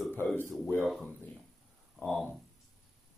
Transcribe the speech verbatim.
supposed to welcome them. Um,